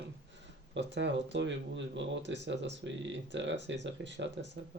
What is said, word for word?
Проте готові будуть боротися за свої інтереси і захищати себе.